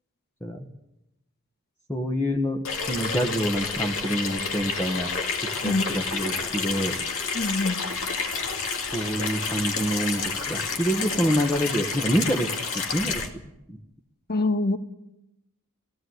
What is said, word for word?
だからそういうの、そのジャズをなんかサンプリングしてみたいな、ヒップホップがすごい好きで、そういう感じの音楽が好きで、その流れで、なんかミカです。ミカです。